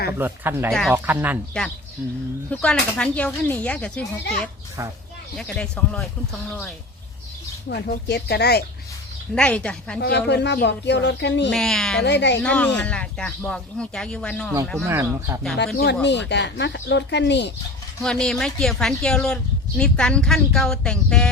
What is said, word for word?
กับรถคันไหนออกคันนั่นจ้ะคือก่อนกับพันเกี่ยวคันนี้ยายก็ซื้อหกเจ็ดครับยายก็ได้สองร้อยคุณสองร้อยเหมือนหกเจ็ดก็ได้ได้จ้ะพันเกี่ยวเพิ่นมาบอกเกี่ยวรถคันนี้แม่ก็เลยได้คันนี้นั่นแหละจ้ะบอกหูจักอยู่ว่าน้องแล้วมาบอกจ้ะบัดงวดนี้ก็มารถคันนี้งวดนี้มาเกี่ยวพันเกี่ยวรถนิสสันคันเก่าแต่งแต่